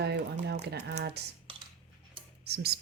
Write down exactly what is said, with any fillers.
So I'm now going to add some